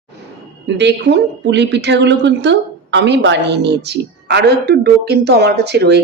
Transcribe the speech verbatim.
দেখুন পুলি পিঠাগুলো কিন্তু আমি বানিয়ে নিয়েছি, আরও একটু ডো কিন্তু আমার কাছে রয়ে